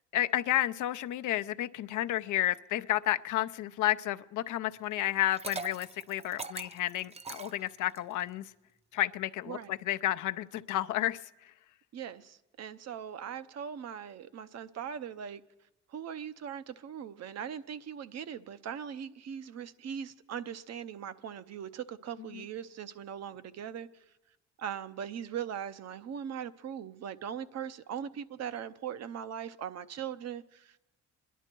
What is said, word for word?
A- again, social media is a big contender here. They've got that constant flex of look how much money I have when realistically they're only handing holding a stack of ones, trying to make it look like Right. they've got hundreds of dollars. Yes. And so I've told my my son's father, like, who are you trying to prove? And I didn't think he would get it, but finally he he's res- he's understanding my point of view. It took a couple Mhm. years since we're no longer together. Um, but he's realizing, like, who am I to prove? Like, the only person, only people that are important in my life are my children,